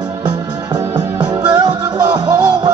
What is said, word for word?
(no speech)